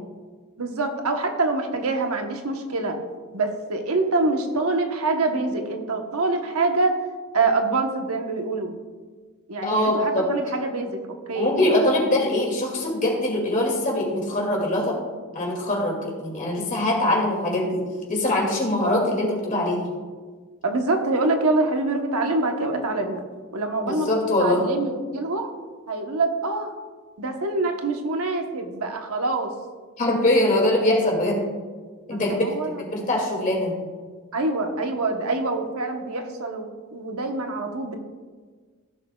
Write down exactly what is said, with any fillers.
بالضبط، أو حتى لو محتاجاها ما عنديش مشكلة، بس أنت مش طالب حاجة basic، أنت طالب حاجة آآ advanced زي ما بيقولوا، يعني أنت اه حتى طالب بالظبط. حاجة basic وممكن أوكي. يبقى طالب ده لايه، لشخص بجد اللي هو لسه بي- متخرج، اللي هو طب انا متخرج يعني انا لسه هتعلم الحاجات دي، لسه ما عنديش المهارات اللي انت بتقول عليها دي. آه بالضبط، هيقول لك يالّا يا حبيبي روح اتعلم بعد كده ابقى تعالَ لنا، ولمّا عقبال ما تروح بالظبط والله. تتعلمي وتيجي لهم هيقولوا لك آه، ده سنك مش مناسب بقى خلاص. حرفيا هو ده اللي بيحصل بجد. انت فاللي كبرت، انت هو كبرت على الشغلانه دي. أيوه، أيوه، ده أيوه وفعلًا بيحصل ودايمًا على طول